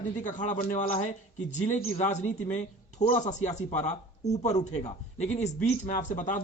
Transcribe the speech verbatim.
राजनीतिक अखाड़ा बनने वाला है कि जिले की राजनीति में थोड़ा सा सियासी पारा ऊपर उठेगा। लेकिन इस बीच मैं आपसे बता